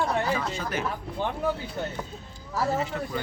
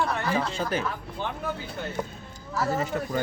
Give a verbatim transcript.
সাথে জিনিসটা